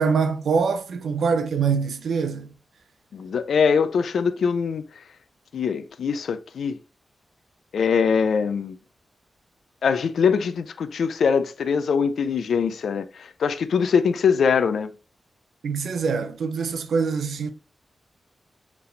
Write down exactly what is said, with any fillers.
Armar cofre, concorda que é mais destreza? É, eu tô achando que, um, que, que isso aqui é. A gente lembra que a gente discutiu se era destreza ou inteligência, né? Então acho que tudo isso aí tem que ser zero, né? Tem que ser zero. Todas essas coisas assim